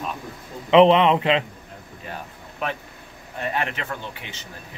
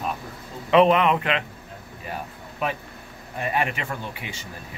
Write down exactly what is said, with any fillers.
copper. Oh wow, okay. Yeah, but uh, at a different location than here.